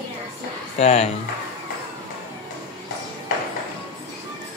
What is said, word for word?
তাই